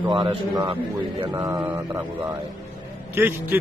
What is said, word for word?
Του αρέσουν να ακούει για να τραγουδάει. Και έχει και